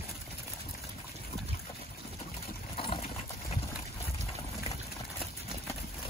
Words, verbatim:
(no speech)